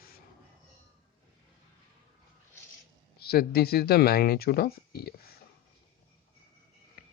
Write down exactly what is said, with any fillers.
So this is the magnitude of E F.